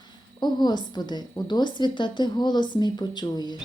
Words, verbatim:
О Господи, у досвіта Ти голос мій почуєш,